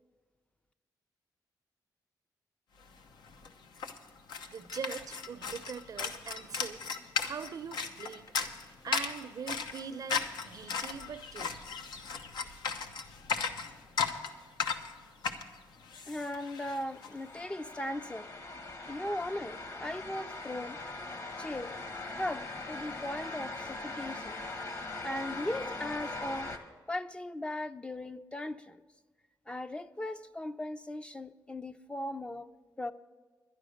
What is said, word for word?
The judge would look at us and say, "How do you plead?" And we'd be like, "Guilty but cute." And uh, Teddy stands up. Your Honor, I was thrown, jailed, hugged to the point of suffocation, and used as a punching bag during tantrums. I request compensation in the form of